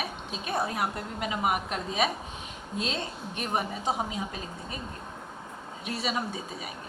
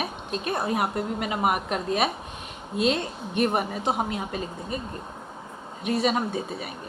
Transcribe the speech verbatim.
ठीक है। और यहाँ पे भी मैंने मार्क कर दिया है, ये गिवन है तो हम यहाँ पे लिख देंगे गिवन, रीज़न हम देते जाएंगे।